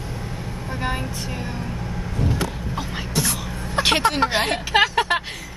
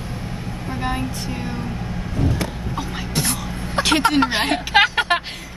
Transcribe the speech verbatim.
We're going to, oh my god, Kids in Rec.